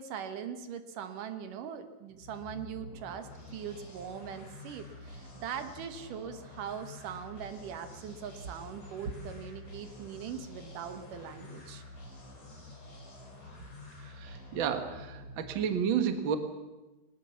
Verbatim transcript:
Silence with someone, you know, someone you trust feels warm and safe. That just shows how sound and the absence of sound both communicate meanings without the language. Yeah, actually, music works